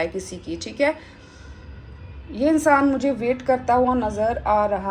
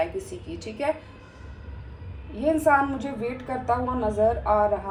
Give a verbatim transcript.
किसी की, ठीक है। ये इंसान मुझे वेट करता हुआ नज़र आ रहा